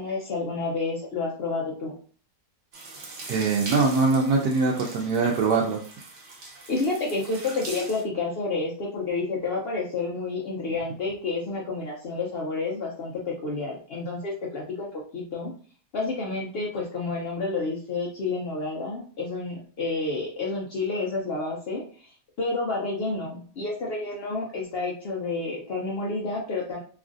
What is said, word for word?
Si alguna vez lo has probado tú. Eh, no, no, no, no he tenido la oportunidad de probarlo. Y fíjate que justo te quería platicar sobre este porque dije, te va a parecer muy intrigante que es una combinación de sabores bastante peculiar. Entonces te platico un poquito. Básicamente, pues como el nombre lo dice, chile en nogada, es un, eh, es un chile, esa es la base, pero va relleno. Y este relleno está hecho de carne molida, pero también